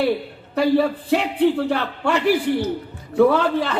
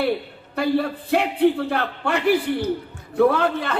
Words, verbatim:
तय्यब शेख तुझ्या पाठीशी जो आवी आहे